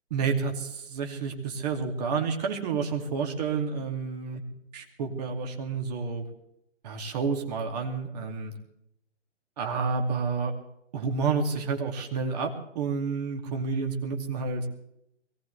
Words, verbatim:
Ne, tatsächlich bisher so gar nicht. Kann ich mir aber schon vorstellen. Ähm, ich gucke mir aber schon so, ja, Shows mal an, ähm, aber Humor nutzt sich halt auch schnell ab und Comedians benutzen halt